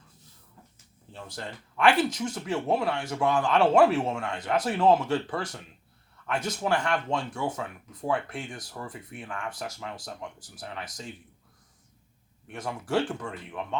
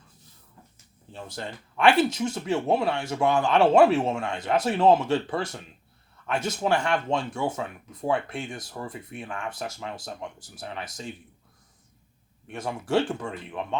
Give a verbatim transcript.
You know what I'm saying? I can choose to be a womanizer, but I don't want to be a womanizer. That's how you know I'm a good person. I just want to have one girlfriend before I pay this horrific fee and I have sex with my own stepmother. So I'm saying I save you. Because I'm good compared to you. I'm not.